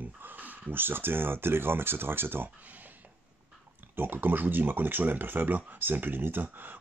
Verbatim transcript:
ou certains télégrammes, et cetera, et cetera. Donc, comme je vous dis, ma connexion elle est un peu faible, c'est un peu limite.